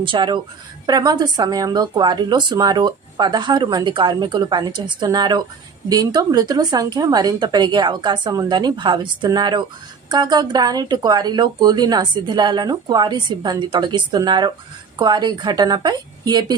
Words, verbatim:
ఉంచారు. ప్రమాద సమయంలో క్వారీలో సుమారు పదహారు మంది కార్మికులు పనిచేస్తున్నారు. దీంతో మృతుల సంఖ్య మరింత పెరిగే అవకాశం ఉందని భావిస్తున్నారు. కాగా గ్రానైట్ క్వారీలో కూలిన శిథిలాలను క్వారీ సిబ్బంది తొలగిస్తున్నారు. క్వారీ ఘటనపై ఏపీ